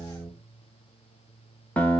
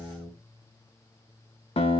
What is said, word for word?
(no speech)